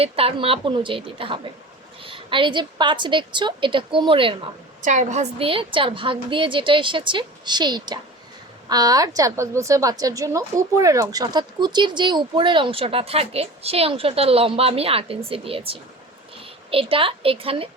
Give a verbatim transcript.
তার মাপ অনুযায়ী দিতে হবে। আর এই যে পাঁচ দেখছো, এটা কোমরের মাপ, চার ভাঁজ দিয়ে চার ভাগ দিয়ে যেটা এসেছে সেইটা। আর চার পাঁচ বছর বাচ্চার জন্য উপরের অংশ অর্থাৎ কুচির যে উপরের অংশটা থাকে সেই অংশটার লম্বা আমি আট ইঞ্চি দিয়েছি। এটা এখানে